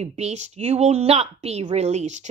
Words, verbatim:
Beast, you will not be released.